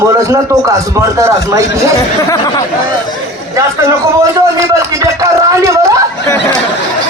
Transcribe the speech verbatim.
बोलच ना तो कासभर तर आज माहिती जास्त नको बोलतो मी बस बेकार राहिली बरं